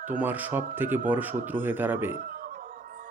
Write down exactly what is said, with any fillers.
তোমার সব থেকে বড় শত্রু হয়ে দাঁড়াবে।